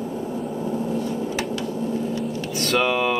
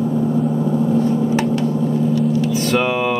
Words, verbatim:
So